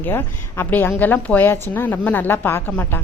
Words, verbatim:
அப்படி அங்கெல்லாம் போயாச்சுன்னா ரொம்ப நல்லா பார்க்க மாட்டாங்க.